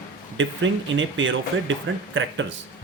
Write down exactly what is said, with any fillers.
differing in a pair of a different characters.